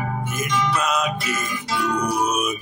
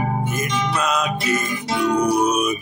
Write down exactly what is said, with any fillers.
in my kingdom.